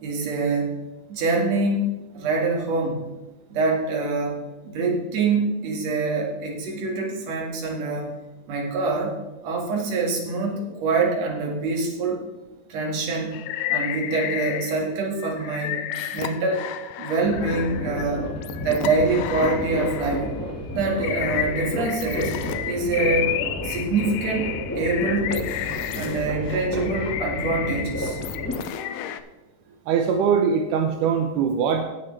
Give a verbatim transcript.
is a journey rider home that uh, breathing is a executed frames and uh, my car offers a smooth, quiet and a peaceful transition and with that uh, circle for my mental well-being, uh, the daily quality of life. The uh, differences is a significant able and uh, intangible advantages. I suppose it comes down to what